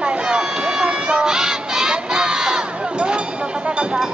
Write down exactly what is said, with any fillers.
の入館と左の方が